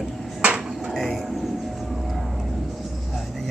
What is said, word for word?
eight.